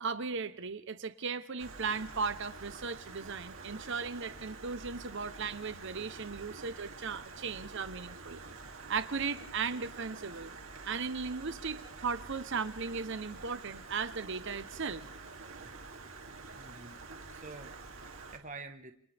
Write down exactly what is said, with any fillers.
Arbitrary, it's a carefully planned part of research design, ensuring that conclusions about language variation, usage, or cha- change are meaningful, accurate, and defensible. And in linguistic, thoughtful sampling is as important as the data itself. Mhm. So, if I am the